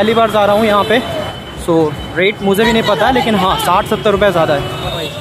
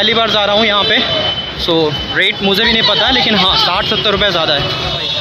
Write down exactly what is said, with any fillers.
पहली बार जा रहा हूँ यहाँ पे, सो रेट मुझे भी नहीं पता है, लेकिन हाँ साठ सत्तर रुपये ज़्यादा है।